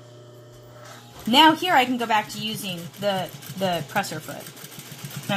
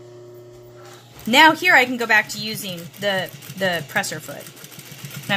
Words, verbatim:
Now here I can go back to using the, the presser foot.